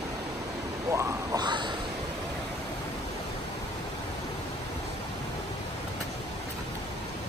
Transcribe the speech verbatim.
Wow.